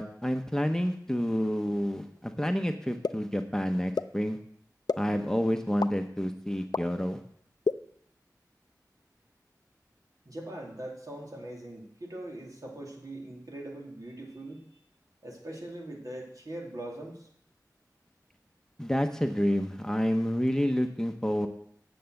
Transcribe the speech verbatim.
I'm planning to I'm planning a trip to Japan next spring. I've always wanted to see Kyoto. Japan, that sounds amazing. Kyoto is supposed to be incredible beautiful, especially with the cherry blossoms. That's a dream. I'm really looking forward.